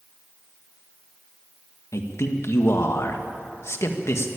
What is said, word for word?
I think you are. Step this